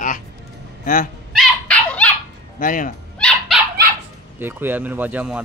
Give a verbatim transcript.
आ हैं नहीं ना देखो यार मैंने वजह मार